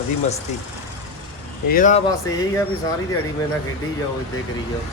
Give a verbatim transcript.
ਦੀ ਮਸਤੀ ਇਹਦਾ ਬਸ ਇਹ ਹੀ ਆ ਵੀ ਸਾਰੀ ਦਿਹਾੜੀ ਮੇਰੇ ਨਾਲ ਖੇਡੀ ਜਾਓ, ਇੱਦਾਂ ਕਰੀ ਜਾਓ।